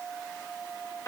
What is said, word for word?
(no speech)